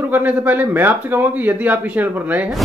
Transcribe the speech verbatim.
शुरू करने से पहले मैं आपसे कहूंगा कि यदि आप इस चैनल पर नए हैं